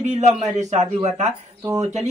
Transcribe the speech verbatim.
भी love marriage शादी हुआ था। तो चलिए